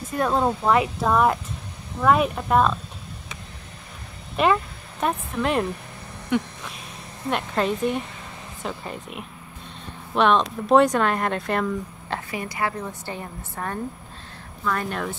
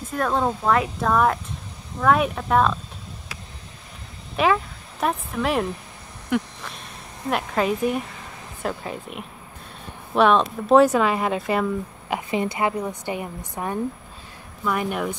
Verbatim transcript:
You see that little white dot right about there? That's the moon. Isn't that crazy? So crazy. Well, the boys and I had a, fam a fantabulous day in the sun. My nose